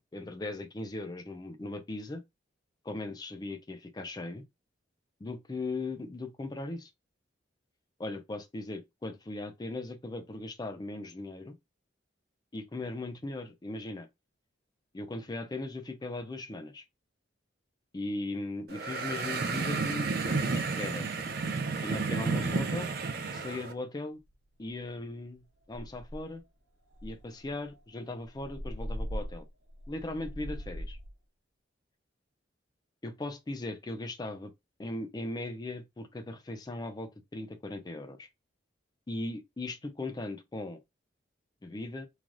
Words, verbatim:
entre dez a quinze euros num- numa pizza, com menos sabia que ia ficar cheio, do que, do que comprar isso. Olha, posso dizer que quando fui a Atenas acabei por gastar menos dinheiro e comer muito melhor. Imagina, eu quando fui a Atenas eu fiquei lá duas semanas e, e fiz mesmo a vida que tinha que fazer, que era tinha pequeno almoço no hotel, saía do hotel, ia hum, almoçar fora, ia passear, jantava fora, depois voltava para o hotel. Literalmente vida de férias. Eu posso dizer que eu gastava em, em média por cada refeição à volta de trinta, quarenta euros. E isto contando com bebida,